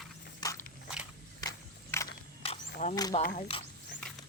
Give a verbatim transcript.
Parang bahay.